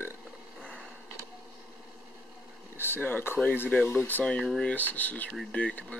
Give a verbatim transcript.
You see how crazy that looks on your wrist? It's just ridiculous.